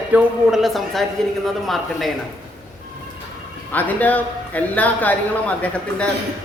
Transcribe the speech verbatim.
ഏറ്റവും കൂടുതൽ സംസാരിച്ചിരിക്കുന്നത് മാർക്കണ്ഡേയനാണ്. അതിൻ്റെ എല്ലാ കാര്യങ്ങളും അദ്ദേഹത്തിൻ്റെ